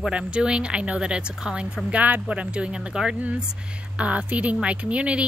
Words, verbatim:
what I'm doing. I know that it's a calling from God, what I'm doing in the gardens, uh, feeding my community.